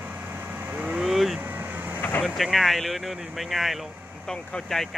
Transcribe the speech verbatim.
เอ้ยมันจะง่ายเลยเนอะนี่ไม่ง่ายหรอกมันต้องเข้าใจกัน